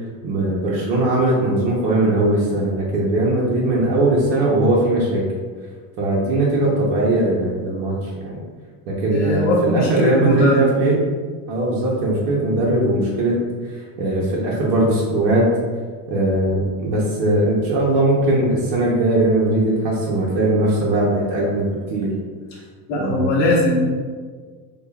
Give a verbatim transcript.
م- برشلونة عملت منظومة قوية من أول السنة، لكن ريال مدريد من أول السنة وهو في مشاكل. فدي النتيجة الطبيعية لل- للماتش يعني. لكن هي آه، في برضه الآخر مشكلة ريال مدريد لعب مدرب. إيه؟ اه بالظبط، هي مشكلة مدرب ومشكلة آه، في الآخر برضه سكواد. آه، بس آه، إن شاء الله ممكن السنة الجاية ريال مدريد يتحسن وهتلاقي المنافسة بقى بقت أجمد بكتير. لا هو لازم